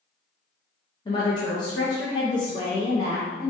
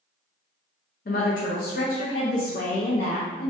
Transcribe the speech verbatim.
The mother turtle stretched her head this way and that and